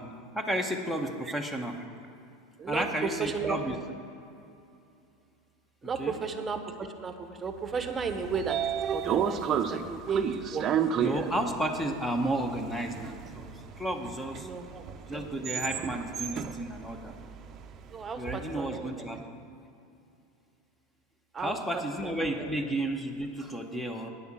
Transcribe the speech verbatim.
How can you say club is professional? And how Not can you say club is professional, not okay? professional, professional, professional, professional in a way that it is Doors organized, like closing. the way you Please work. stand No, clear. house parties are more organized than clubs. Clubs just No, just go there, hype man is doing his thing and all that. no, house You already parties know are what's not going to organized. happen. House House parties, parties you are know where you play games, you do truth or dare, or